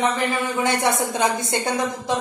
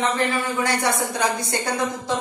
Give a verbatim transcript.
नव्याण्णव गुणायचं असेल तर अगदी सेकंदात उत्तर